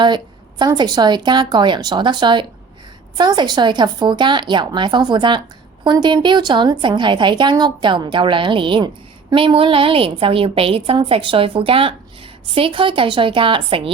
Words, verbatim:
稅、增值稅加個人所得稅。增值稅及附加由賣方負責，判斷標準淨係睇間屋夠唔夠兩年，未滿兩年就要俾增值稅附加。市區計稅價乘以